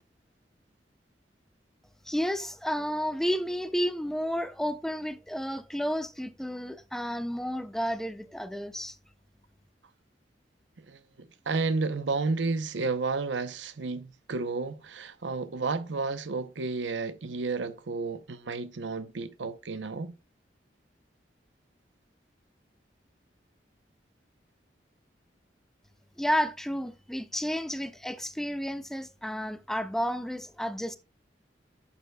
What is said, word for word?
Yes, uh, we may be more open with uh, close people and more guarded with others. And boundaries evolve as we grow. Uh, what was okay a year ago might not be okay now. Yeah, true. We change with experiences and our boundaries adjust.